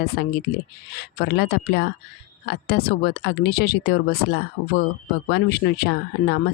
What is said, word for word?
सांगितले. प्रल्हाद आपल्या आत्यासोबत अग्नीच्या चितेवर बसला व भगवान विष्णूच्या नामा